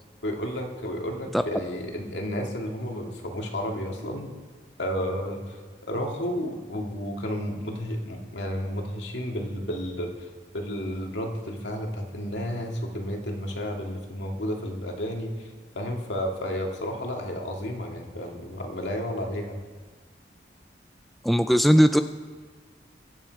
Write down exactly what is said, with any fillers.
ويقول لك ويقول لك طب يعني ال- الناس اللي هم ما بيفهموش عربي اصلا، آه راحوا و- وكانوا مدهش يعني مدهشين بال بال بالردة الفعل بتاعت الناس وكمية المشاعر اللي في الموجودة في الأغاني. فاهم؟ ف- فهي بصراحة لا، هي عظيمة يعني، فاهم؟ لا يعلى عليها. ام كلثوم دي بتقول